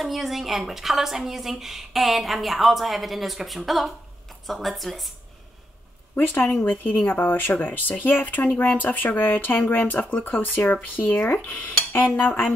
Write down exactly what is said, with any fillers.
I'm using and which colors I'm using, and um, yeah, I also have it in the description below. So let's do this. We're starting with heating up our sugar. So here I have twenty grams of sugar, ten grams of glucose syrup here, and now I'm